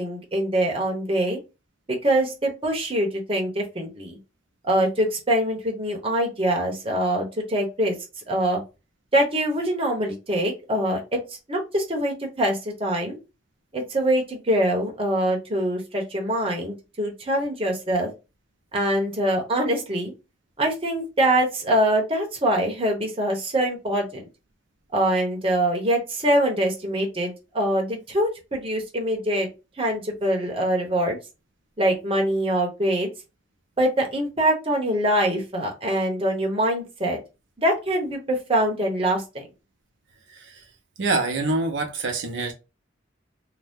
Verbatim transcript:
in their own way because they push you to think differently, uh, to experiment with new ideas, uh, to take risks uh, that you wouldn't normally take. Uh, it's not just a way to pass the time, it's a way to grow, uh, to stretch your mind, to challenge yourself. And uh, honestly, I think that's uh, that's why hobbies are so important and uh, yet so underestimated. Uh, they don't produce immediate, tangible uh, rewards like money or grades, but the impact on your life uh, and on your mindset that can be profound and lasting. Yeah, you know what fascinates